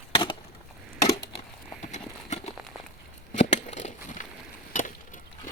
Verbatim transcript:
(no speech)